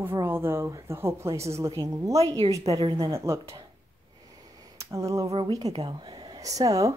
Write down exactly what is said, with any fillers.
Overall, though, the whole place is looking light years better than it looked a little over a week ago. So